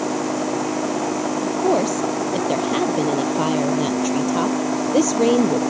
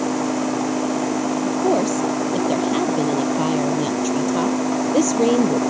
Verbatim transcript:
Of course, if there had been any fire in that treetop, this rain would